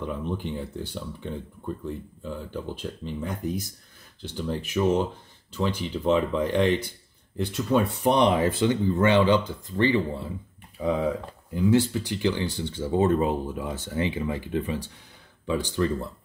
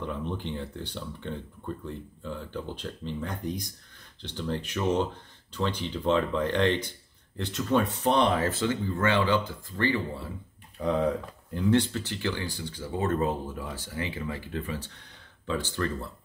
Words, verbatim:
that I'm looking at this, I'm going to quickly uh, double check me mathies just to make sure. twenty divided by eight is two point five, so I think we round up to three to one. Uh, in this particular instance, because I've already rolled the dice, I ain't going to make a difference, but it's three to one.